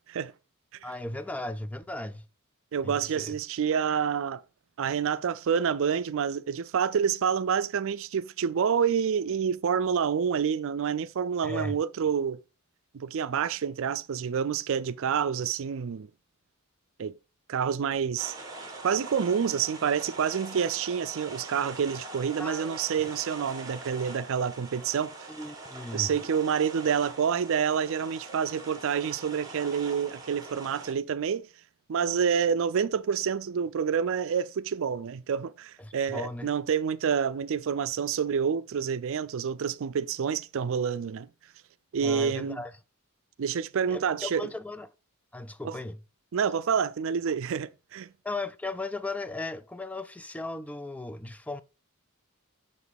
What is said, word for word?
Ah, é verdade, é verdade. Eu gosto de É, assistir a, a Renata Fã na Band, mas de fato eles falam basicamente de futebol e, e Fórmula Um ali, não, não é nem Fórmula Um, é um é, outro, um pouquinho abaixo, entre aspas, digamos, que é de carros, assim, é, carros mais quase comuns, assim, parece quase um Fiestinha, assim, os carros aqueles de corrida, mas eu não sei, não sei o nome daquele, daquela competição. Eu sei hum, que o marido dela corre, daí ela geralmente faz reportagens sobre aquele, aquele formato ali também, mas é, noventa por cento do programa é futebol, né? Então, é futebol, é, né? não tem muita, muita informação sobre outros eventos, outras competições que estão rolando, né? Ah, é E verdade. deixa eu te É perguntar, tu porque a Band che... agora. Ah, desculpa aí. Não, vou falar, finalizei. Não, é porque a Band agora, é, como ela é oficial do, de Fórmula